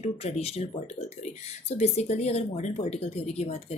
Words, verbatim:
To traditional political theory. So basically अगर modern political theory की बात करें